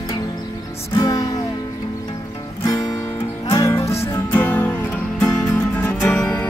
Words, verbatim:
(no speech)